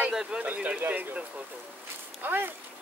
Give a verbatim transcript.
That one you need to take the photo. Oh,